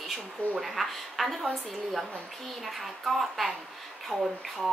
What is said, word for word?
สีชมพูนะคะอันถ้าโทนสีเหลืองเหมือนพี่นะคะก็แต่งโทนทอง